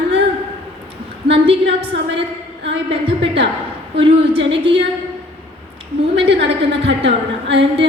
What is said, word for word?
അങ്ങ് നന്ദിഗ്രാം സമരവുമായി ബന്ധപ്പെട്ട ഒരു ജനകീയ മൂവ്മെൻറ്റ് നടക്കുന്ന ഘട്ടമാണ്. അതിൻ്റെ